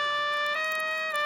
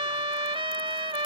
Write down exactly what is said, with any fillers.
(no speech)